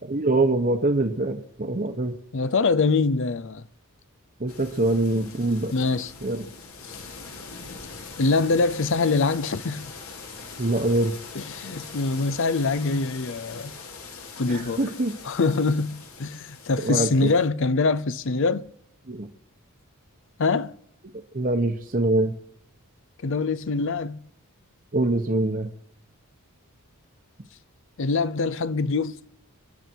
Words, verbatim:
ايوه هو معتزل فعلا، هو معتزل. يا ترى ده مين ده؟ قلت لك سؤال وتقول بقى. ماشي. يلا. اللاعب ده لعب في ساحل العاج. لا برضه. ما ساحل العاج هي هي كوت ديفوار. طب في واحد صفر. السنغال، كان بيلعب في السنغال؟ ها؟ لا مش في السنغال. كده قول اسم اللاعب. قول بسم الله. اللاعب ده الحاج ضيوف.